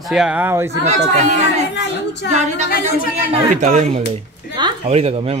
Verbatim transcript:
Sí, ah, hoy sí me toca. Ahorita démosle. Ahorita tomemos.